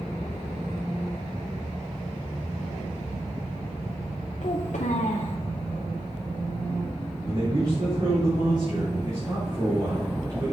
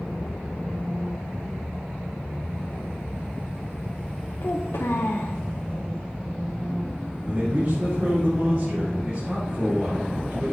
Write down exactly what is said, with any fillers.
When they reach the throat of the monster, they stop for a while.